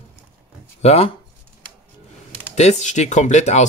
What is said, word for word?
So. Das steht komplett aus.